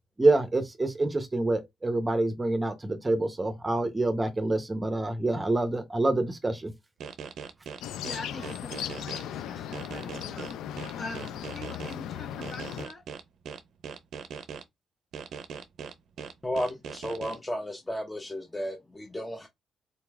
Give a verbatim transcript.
Yeah, it's it's interesting what everybody's bringing out to the table. So I'll yield back and listen. But uh, yeah, I love the I love the discussion. Yeah, I think you covered a great discussion. Um, Steve, can you talk about that? So I'm, so what I'm trying to establish is that we don't